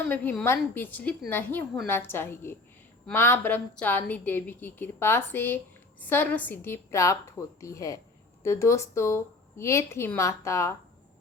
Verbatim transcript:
में भी मन विचलित नहीं होना चाहिए। माँ ब्रह्मचारिणी देवी की कृपा से सर्व सिद्धि प्राप्त होती है। तो दोस्तों, ये थी माता